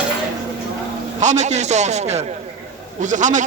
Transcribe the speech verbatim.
Hamma keyin sog'ishga. O'zi hamma